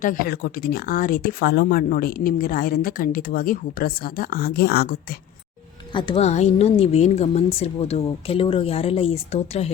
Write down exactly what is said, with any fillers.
ಕರೆಕ್ಟಾಗಿ ಹೇಳ್ಕೊಟ್ಟಿದ್ದೀನಿ. ಆ ರೀತಿ ಫಾಲೋ ಮಾಡಿ ನೋಡಿ, ನಿಮಗೆ ರಾಯರಿಂದ ಖಂಡಿತವಾಗಿ ಹೂಪ್ರಸಾದ ಆಗೇ ಆಗುತ್ತೆ. ಅಥವಾ ಇನ್ನೊಂದು ನೀವೇನು ಗಮನಿಸಿರ್ಬೋದು, ಕೆಲವರು ಯಾರೆಲ್ಲ ಈ ಸ್ತೋತ್ರ